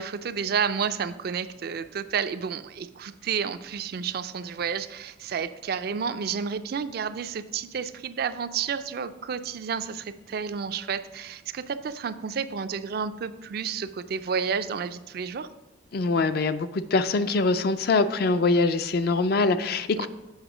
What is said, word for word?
Photo déjà, moi, ça me connecte, heu, total et bon, écouter en plus une chanson du voyage, ça aide carrément, mais j'aimerais bien garder ce petit esprit d'aventure, tu vois, au quotidien, ça serait tellement chouette. Est-ce que tu as peut-être un conseil pour intégrer un peu plus ce côté voyage dans la vie de tous les jours? Ouais, bah, il y a beaucoup de personnes qui ressentent ça après un voyage et c'est normal. Écoute